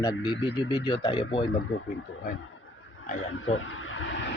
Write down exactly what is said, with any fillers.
Nagbibideo-video tayo po ay magkukwentuhan. Ayan po.